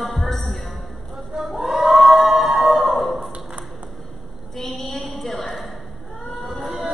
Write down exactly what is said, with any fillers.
Percival. Damian Diller.